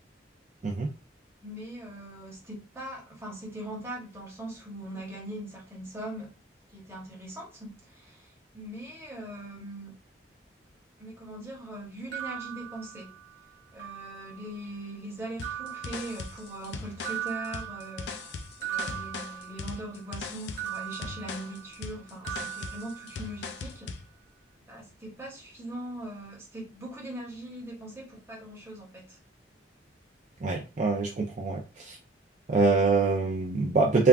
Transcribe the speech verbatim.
Mmh. Mais heu, c'était pas enfin, c'était rentable dans le sens où on a gagné une certaine somme qui était intéressante. Mais hem, mais comment dire? Heu, vu l'énergie dépensée, heu, les les allers-retours faits pour, heu, entre le traiteur, heu heu, les les vendeurs de boissons pour aller chercher la nourriture, enfin, c'était vraiment toute une logistique. Bah, c'était pas suffisant, heu, c'était beaucoup d'énergie dépensée pour pas grand-chose, en fait. Ouais, ouais, ouais, je comprends, ouais. Hem, bah, peut-être